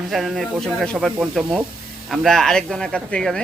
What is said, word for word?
চ্যানেলের প্রশংসা সবার পঞ্চমুখ। আমরা আরেকজনের কাছ থেকে